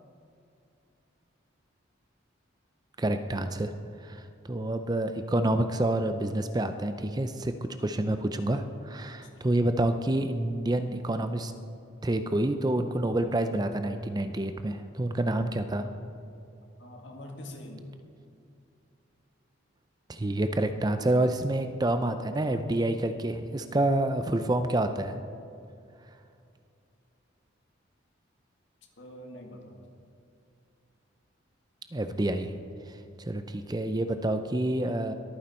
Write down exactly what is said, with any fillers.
Correct answer. तो अब economics और बिजनेस पे आते हैं, ठीक है। इससे कुछ क्वेश्चन मैं पूछूंगा। तो ये बताओ कि इंडियन इकोनॉमिस्ट थे कोई, तो उनको नोबेल प्राइज़ मिला था नाइनटीन नाइंटी एट में, तो उनका नाम क्या था? ठीक है, करेक्ट आंसर। और इसमें एक टर्म आता है ना, एफ डी आई करके, इसका फुल फॉर्म क्या होता है? F D I. चलो ठीक है, ये बताओ कि